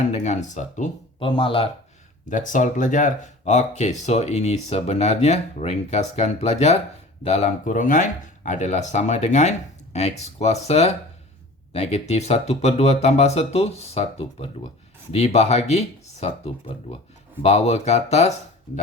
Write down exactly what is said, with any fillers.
dengan satu pemalar. That's all pelajar. Okay, so ini sebenarnya ringkaskan pelajar dalam kurungan adalah sama dengan X kuasa negatif satu per dua tambah satu, satu per dua. Dibahagi satu per dua. Bawa ke atas